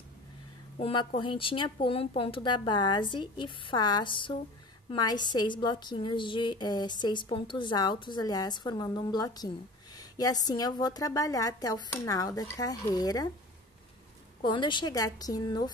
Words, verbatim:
uma correntinha, pulo um ponto da base e faço mais seis bloquinhos de, é, seis pontos altos, aliás, formando um bloquinho. E assim, eu vou trabalhar até o final da carreira. Quando eu chegar aqui no